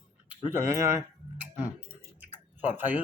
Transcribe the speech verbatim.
รู้จักง่ายๆอืมสอดไข่